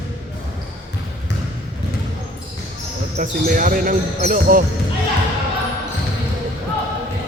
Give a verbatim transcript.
Kasi may-ari ng ano, oh.